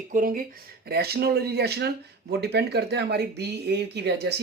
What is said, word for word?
Equal होंगे। Rational और irrational वो डिपेंड करता है हमारी बी ए की वजह से